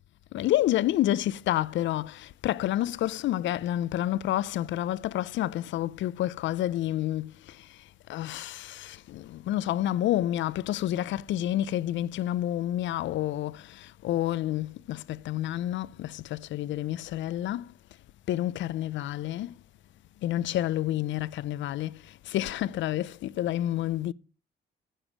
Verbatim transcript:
Ma Ninja, Ninja ci sta però, però ecco l'anno scorso, magari l'anno- per l'anno prossimo, per la volta prossima pensavo più qualcosa di, mm, uff, non lo so, una mummia, piuttosto usi la carta igienica e diventi una mummia o, o il- aspetta un anno, adesso ti faccio ridere mia sorella, per un carnevale, e non c'era Halloween, era carnevale, si era travestita da immondizia